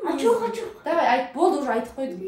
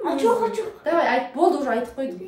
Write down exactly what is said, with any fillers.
Ачу, ачу. Давай, айт, болды уже айтып қойдым.